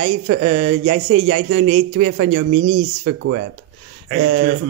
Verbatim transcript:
Jy uh, jy sê jy het nou net twee van jou minis verkoop. Ek het twee van